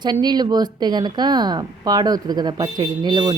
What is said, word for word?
చన్నీళ్ళు పోస్తే కనుక పాడవుతుంది కదా పచ్చడి, నిల్వ